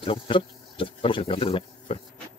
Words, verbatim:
Então, fechou? Já, vai mexendo,